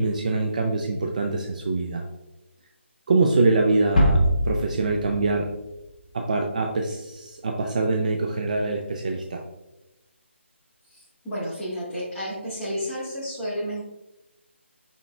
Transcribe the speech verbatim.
mencionan cambios importantes en su vida. ¿Cómo suele la vida profesional cambiar a, par- a pes- a pasar del médico general al especialista? Bueno, fíjate, al especializarse suele